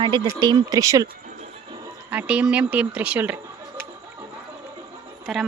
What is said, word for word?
ಮಾಡಿದ್ದು ಟೀಮ್ ತ್ರಿಶೂಲ್. ಆ team name team Trishul ರೀ. ಥರ